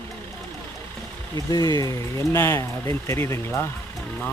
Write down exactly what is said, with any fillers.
இது என்ன அப்படின்னு தெரியுதுங்களா? நான்